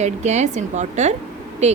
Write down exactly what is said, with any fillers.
that gas in water